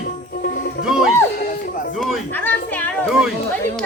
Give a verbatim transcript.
দুই দুই দুই